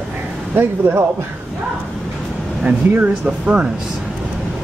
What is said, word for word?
Thank you for the help. Yeah. And here is the furnace.